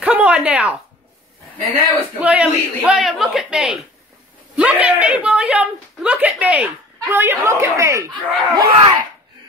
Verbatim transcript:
Come on now. And that was completely William, William, look at me. Look at me, William. Look at me. William, look at me. What?